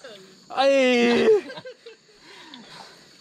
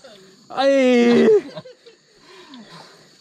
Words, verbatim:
Ay.